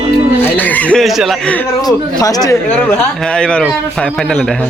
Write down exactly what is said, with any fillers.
first হ্যাঁ এবারও final এটা হ্যাঁ